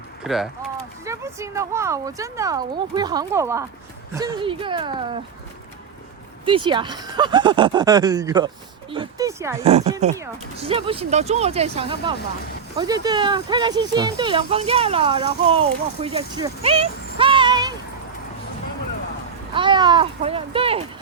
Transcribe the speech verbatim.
그래. 어, 实在不行的话我真的我们回韩国吧真的是一个对起啊一个一个对起啊一个天命实在不行到中国再想想办法我觉得开开心心对阳放假了然后我们回家吃哎嗨哎呀好像对